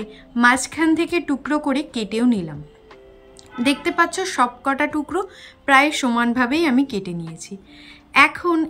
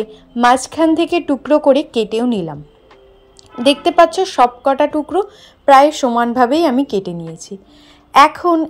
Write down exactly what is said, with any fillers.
মাঝখান থেকে টুকরো করে কেটেও নিলাম। দেখতে পাচ্ছ সব কটা টুকরো প্রায় সমানভাবেই আমি কেটে নিয়েছি। এখন